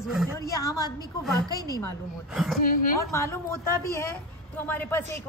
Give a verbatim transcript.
होते हैं और ये आम आदमी को वाकई नहीं मालूम होता और मालूम होता भी है तो हमारे पास एक